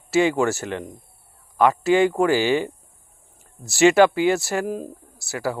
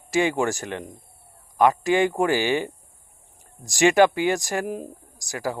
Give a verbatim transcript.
RTI করেছিলেন। RTI করে যেটা পেয়েছেন সেটা